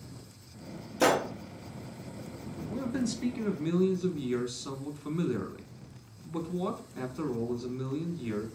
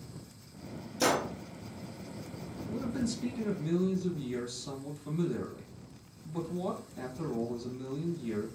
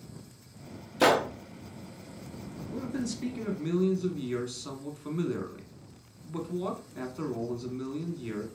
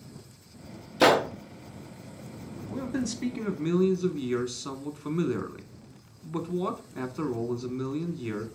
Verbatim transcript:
We have been speaking of millions of years somewhat familiarly. But what, after all, is a million years